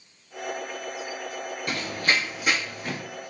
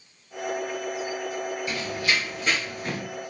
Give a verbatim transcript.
(no speech)